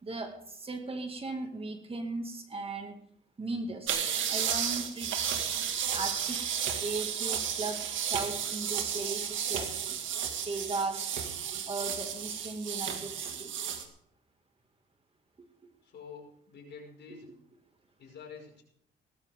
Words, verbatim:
The circulation weakens and meanders, allowing its Arctic air to plug south into places like Texas or the eastern United States. So we get this bizarre